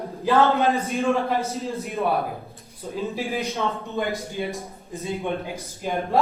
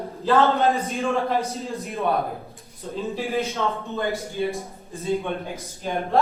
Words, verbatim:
यहाँ पे मैंने जीरो रखा इसीलिए जीरो आ गया. So integration of to x D x is equal x square plus